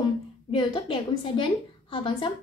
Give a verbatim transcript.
cùng, điều tốt đẹp cũng sẽ đến, họ vẫn sống